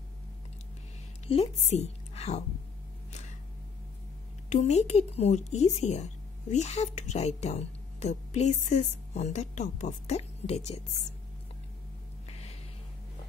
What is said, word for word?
Let's see how. To make it more easier, we have to write down the places on the top of the digits.